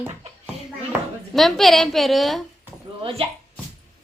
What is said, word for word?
మేము పేరు ఏం పేరు రోజా